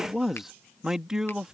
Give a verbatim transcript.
It was. My dear little